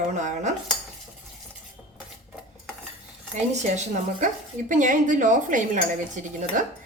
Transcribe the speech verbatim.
Brown ആകണം. അതിന് ശേഷം നമുക്ക് ഇപ്പം ഞാൻ ഇത് ലോ ഫ്ലെയിമിലാണ് വെച്ചിരിക്കുന്നത്.